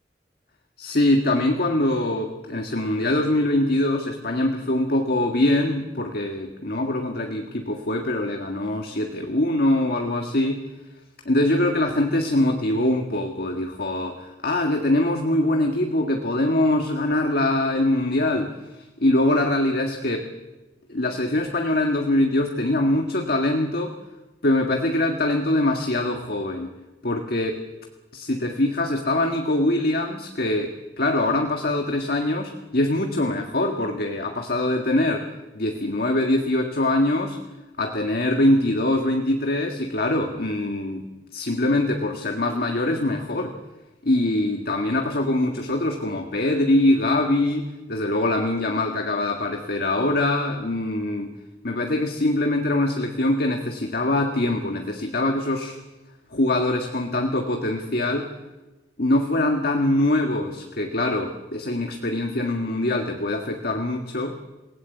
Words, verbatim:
Sí, también cuando en ese Mundial dos mil veintidós España empezó un poco bien, porque no me acuerdo contra qué equipo fue, pero le ganó siete uno o algo así. Entonces yo creo que la gente se motivó un poco, dijo, ah, que tenemos muy buen equipo, que podemos ganar la- el Mundial. Y luego la realidad es que la selección española en dos mil veintidós tenía mucho talento, pero me parece que era el talento demasiado joven, porque si te fijas estaba Nico Williams, que claro, ahora han pasado tres años y es mucho mejor, porque ha pasado de tener diecinueve, dieciocho años a tener veintidós, veintitrés y claro, mmm, simplemente por ser más mayor es mejor. Y también ha pasado con muchos otros como Pedri, Gavi, desde luego Lamine Yamal que acaba de aparecer ahora. Mm, me parece que simplemente era una selección que necesitaba tiempo, necesitaba que esos jugadores con tanto potencial no fueran tan nuevos, que claro, esa inexperiencia en un mundial te puede afectar mucho,